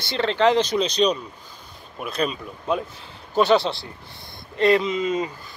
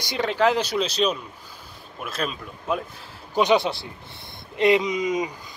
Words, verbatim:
si recae de su lesión, por ejemplo, ¿vale? Cosas así. Eh,